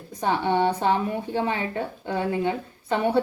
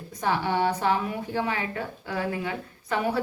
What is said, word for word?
സാമൂഹികമായിട്ട് നിങ്ങൾ സമൂഹ